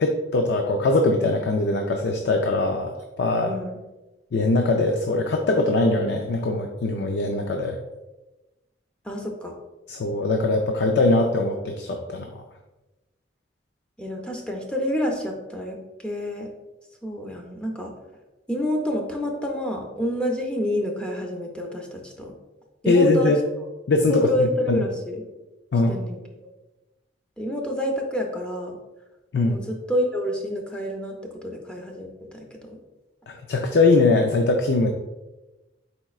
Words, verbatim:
ペットとはこう家族みたいな感じでなんか接したいから、やっぱうん。家の中で、それ飼ったことないんだよね。猫も犬も家の中で。あ、そっか。そう、だからやっぱ飼いたいなって思ってきちゃったな。いや、でも確かに一人暮らしやったら余計、そうやん。なんか、妹もたまたま同じ日に犬飼い始めて、私たちと。えー、全然妹はちょっと別のとこ東京で一人暮らししてんねうん。んけど。で、妹在宅やから、もうずうん。っと家おるし犬飼えるなってことで飼い始めたんやけど。めちゃくちゃいいね、在宅勤務。